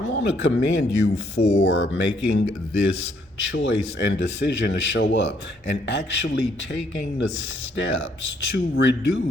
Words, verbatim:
I want to commend you for making this choice and decision to show up and actually taking the steps to reduce